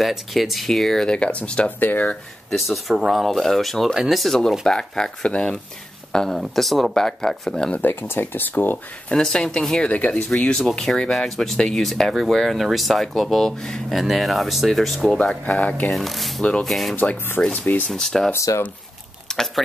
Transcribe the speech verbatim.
That's kids here. They got some stuff there. This is for Ronald Ocean. A little, and this is a little backpack for them. Um, this is a little backpack for them that they can take to school. And the same thing here. They've got these reusable carry bags, which they use everywhere, and they're recyclable. And then obviously their school backpack and little games like Frisbees and stuff. So that's pretty